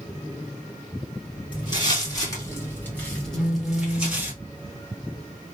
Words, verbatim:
(no speech)